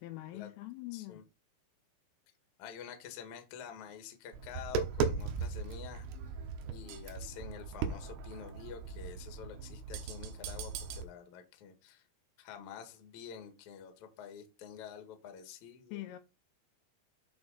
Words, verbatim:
De maíz, La, ah, sí. Hay una que se mezcla maíz y cacao con otras semillas y hacen el famoso pinolillo, que eso solo existe aquí en Nicaragua, porque la verdad que jamás vi en que otro país tenga algo Sí, parecido. do-